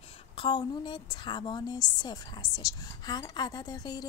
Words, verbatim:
قانون توان صفر هستش. هر عدد غیر